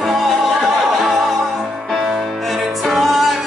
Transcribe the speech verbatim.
fall. Anytime